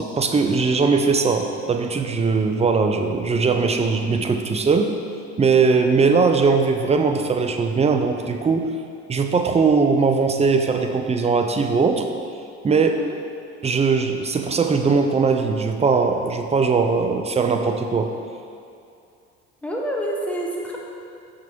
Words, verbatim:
Parce que j'ai jamais fait ça. D'habitude, je, voilà, je, je gère mes choses, mes trucs tout seul. Mais, mais là, j'ai envie vraiment de faire les choses bien. Donc, du coup, je veux pas trop m'avancer et faire des conclusions hâtives ou autres. Mais je, je- c'est pour ça que je demande ton avis. Je veux pas, je veux pas genre euh, faire n'importe quoi. Ouais, ouais, ouais, c'est c'est très